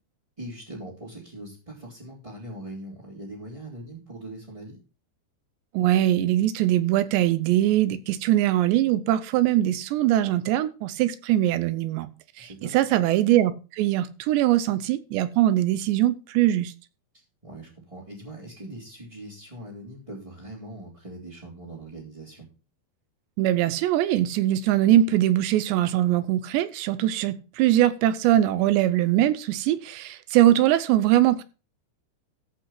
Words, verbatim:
Et justement, pour ceux qui n'osent pas forcément parler en réunion, il y a des moyens anonymes pour donner son avis? Ouais, il existe des boîtes à idées, des questionnaires en ligne ou parfois même des sondages internes pour s'exprimer anonymement. C'est Et top. ça, ça va aider à recueillir tous les ressentis et à prendre des décisions plus justes. Ouais, je comprends. Et dis-moi, est-ce que des suggestions anonymes peuvent vraiment entraîner des changements dans l'organisation? Mais bien sûr, oui, une suggestion anonyme peut déboucher sur un changement concret, surtout si plusieurs personnes relèvent le même souci. Ces retours-là sont vraiment